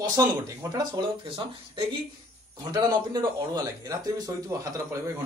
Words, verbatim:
पसंद गोटे घंटा सब फैशन है कि घंटा न पिंधे अड़ुआ लगे रात भी शोथ हाथ पड़े